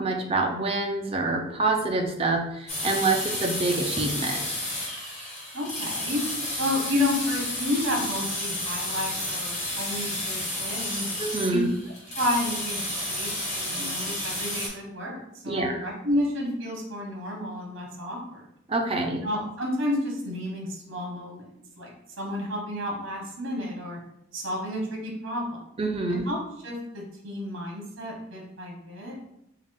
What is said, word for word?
much about wins or positive stuff unless it's a big achievement. Okay. Well, you know, for me, that mostly highlights or only good things. Mm-hmm. You try to be great with everyday good work. So yeah. Recognition feels more normal and less awkward. Okay. Now, sometimes just naming small moments, like someone helping out last minute or solving a tricky problem, can Mm-hmm. help shift the team mindset bit by bit.